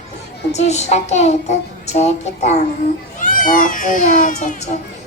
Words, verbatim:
Disse que ele tá check, tá? Graças a Deus.